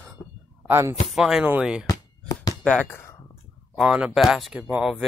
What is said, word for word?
I'm finally back on a basketball video.